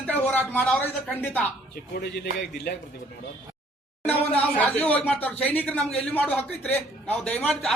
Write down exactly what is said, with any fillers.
ಹೋರಾಟ ಮಾಡೋರು ಇದು ಖಂಡಿತ. ಚಿಕ್ಕೋಡಿ ಜಿಲ್ಲೆಗೆ ಜಿಲ್ಲೆಗೆ ಪ್ರತಿಭಟನೆ ಮಾಡೋರು ನಾವು ನಾವು ಹೋಗಿ ಮಾಡ್ತಾರ. ಸೈನಿಕರು ನಮ್ಗೆ ಎಲ್ಲಿ ಮಾಡೋ ಹಕ್ಕೈತ್ರಿ. ನಾವು ದಯಮಾಡಿ